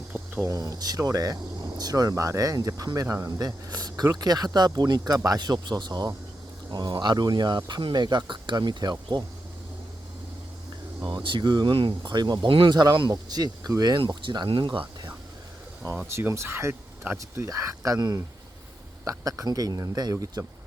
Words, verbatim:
보통 칠월에 칠월 말에 이제 판매를 하는데, 그렇게 하다 보니까 맛이 없어서 어, 아로니아 판매가 급감이 되었고, 어, 지금은 거의 뭐 먹는 사람은 먹지 그 외엔 먹진 않는 것 같아요. 어, 지금 살 아직도 약간 딱딱한 게 있는데, 여기 좀